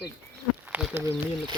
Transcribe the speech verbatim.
Ito ba meal ko?